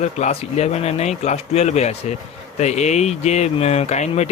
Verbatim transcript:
Class ইলেভেনে নেই, class টুয়েলভে আছে। তাই এই যে কাইনেমেটিক